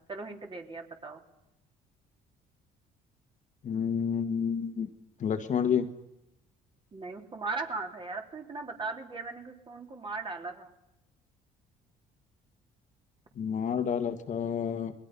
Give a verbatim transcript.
चलो हिंट दे दिया, बताओ। हम्म, लक्ष्मण जी। नहीं, उसको मारा कहाँ था यार, अब तो इतना बता भी दिया मैंने कि उसको उनको मार डाला था। मार डाला था।